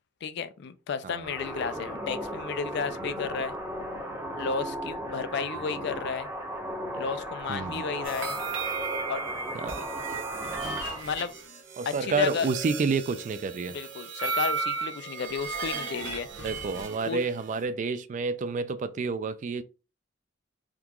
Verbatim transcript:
ठीक है। फर्स्ट था हाँ। मिडिल क्लास है, टैक्स भी मिडिल क्लास पे कर रहा है, लॉस की भरपाई भी वही कर रहा है, लॉस को मान भी वही रहा है, और मतलब सरकार उसी के लिए कुछ नहीं कर रही है। बिल्कुल, सरकार उसी के लिए कुछ नहीं कर रही है, उसको ही नहीं दे रही है। देखो हमारे हमारे देश में तुम्हें तो पता ही होगा कि ये